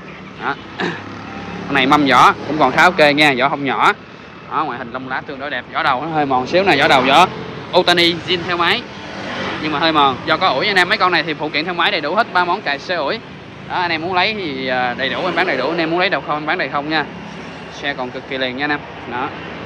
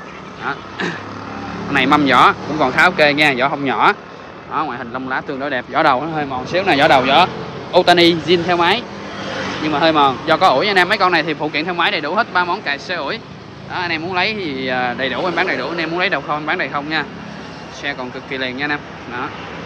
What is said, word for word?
Đó. Con này mâm vỏ cũng còn khá ok nha, vỏ không nhỏ. Đó, ngoại hình lông lá tương đối đẹp, vỏ đầu nó hơi mòn xíu nè, vỏ đầu vỏ Otani zin theo máy. Nhưng mà hơi mòn do có ủi anh em. Mấy con này thì phụ kiện theo máy đầy đủ hết, ba món cài xe ủi. Đó, anh em muốn lấy thì đầy đủ em bán đầy đủ, anh em muốn lấy đầu không em bán đầy không nha. Xe còn cực kỳ liền nha anh em. Đó.